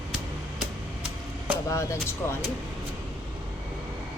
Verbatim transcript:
బాగా దంచుకోవాలి.